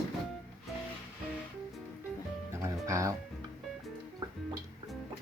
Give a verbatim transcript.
น้ำมันมะพร้าว